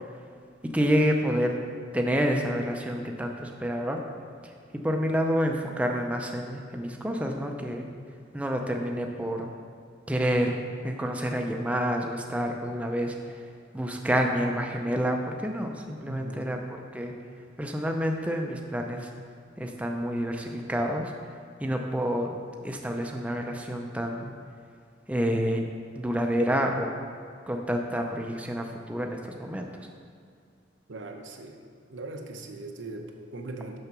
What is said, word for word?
y que llegue a poder tener esa relación que tanto esperaba. Y por mi lado enfocarme más en, en mis cosas, ¿no? Que no lo terminé por querer conocer a alguien más o estar una vez buscar mi alma gemela. ¿Por qué no? Simplemente era porque personalmente mis planes están muy diversificados y no puedo establecer una relación tan eh, duradera o con tanta proyección a futuro en estos momentos. Claro, sí. La verdad es que sí, estoy completamente